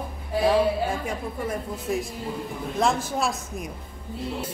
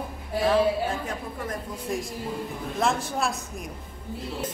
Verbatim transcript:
Tá? Daqui a pouco eu levo vocês lá no churrasquinho.